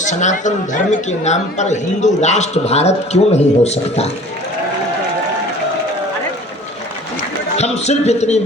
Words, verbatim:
सनातन धर्म के नाम पर हिंदू राष्ट्र भारत क्यों नहीं हो सकता? हम सिर्फ इतनी